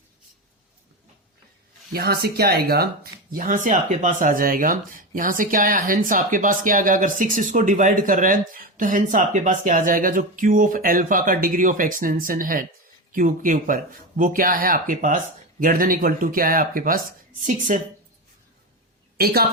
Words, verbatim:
यहां से क्या आएगा, यहां से आपके पास आ जाएगा, यहां से क्या आया, हेंस आपके पास क्या आएगा, अगर सिक्स इसको डिवाइड कर रहे हैं तो हेंस आपके पास क्या आ जाएगा, जो क्यू ऑफ एल्फा का डिग्री ऑफ एक्सटेंशन है क्यू के ऊपर वो क्या है आपके पास, ग्रेटर देन इक्वल टू क्या है आपके पास सिक्स है। एक आप